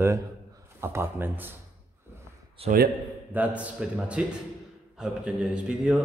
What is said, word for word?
the apartment. So yeah, that's pretty much it. Hope you enjoyed this video.